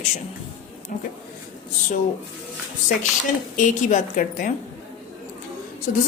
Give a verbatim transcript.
Okay, so section A की बात करते हैं. So this